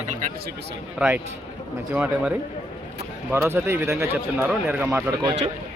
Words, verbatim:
Right, మంచి మాట. మరి భరోసా అయితే ఈ విధంగా చెప్తున్నారు, నేరుగా మాట్లాడుకోవచ్చు.